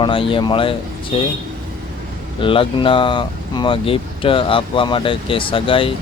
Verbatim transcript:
પણ અહીંયા મળે છે. લગ્નમાં ગિફ્ટ આપવા માટે કે સગાઈ